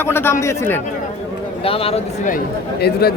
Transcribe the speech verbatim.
কোনটা দাম দিয়েছিলেন? দাম আরো দিছি ভাই, এই দুটো